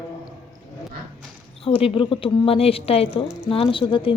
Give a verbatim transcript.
ಅವರಿಬ್ರಿಗೂ ತುಂಬಾ ಇಷ್ಟ ಆಯಿತು. ನಾನು ಸುಧಾ ತಿಂದು